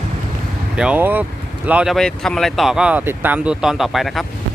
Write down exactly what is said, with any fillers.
เดี๋ยวเราจะไปทำอะไรต่อก็ติดตามดูตอนต่อไปนะครับ